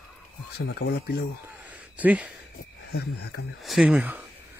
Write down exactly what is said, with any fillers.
Oh, se me acabó la pila, güey. ¿Sí? Déjame la cambio. Sí, mijo.